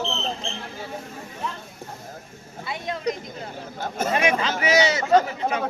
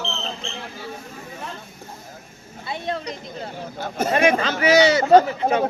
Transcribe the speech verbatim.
अरे थांब रे